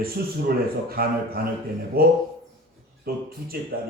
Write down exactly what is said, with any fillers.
수술을 해서 간을 반을 떼내고 또 둘째 딸이